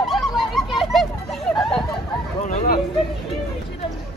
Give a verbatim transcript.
走人了。